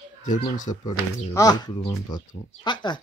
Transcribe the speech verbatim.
German shepherd பயப்படுவான்னு பார்த்தோம்.